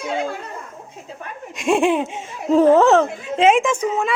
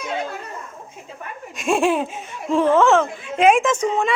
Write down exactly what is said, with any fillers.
ও এই তো সুমনা